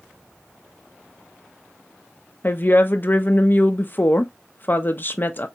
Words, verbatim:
Have you ever driven a mule before? Father De Smet